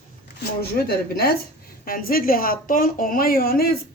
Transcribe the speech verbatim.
موجودة البنات. هنزيد لها الطون ومايونيز